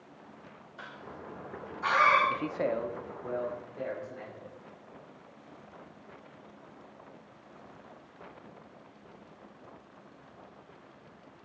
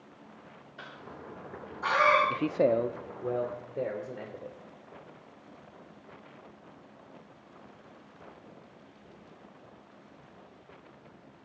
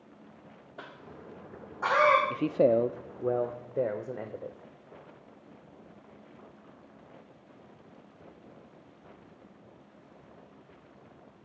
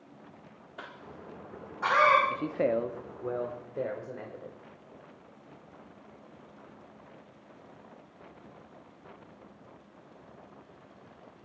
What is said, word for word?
If he failed, well, there was an end of it.